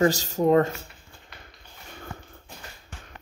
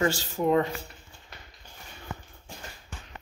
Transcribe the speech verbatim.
First floor.